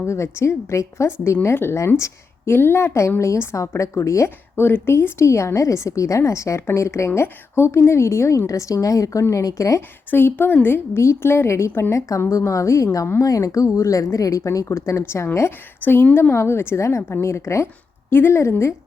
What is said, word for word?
வச்சு breakfast, dinner, lunch எல்லா டைம்லையும் சாப்பிடக்கூடிய ஒரு டேஸ்டியான ரெசிபி தான் நான் ஷேர் பண்ணியிருக்கிறேங்க. ஹோப் இந்த வீடியோ இன்ட்ரெஸ்டிங்காக இருக்கும்னு நினைக்கிறேன். ஸோ இப்போ வந்து வீட்டில் ரெடி பண்ண கம்பு மாவு எங்கள் அம்மா எனக்கு ஊர்லேருந்து ரெடி பண்ணி கொடுத்து அனுப்பிச்சாங்க. ஸோ இந்த மாவு வச்சு தான் நான் பண்ணியிருக்கிறேன். இதிலிருந்து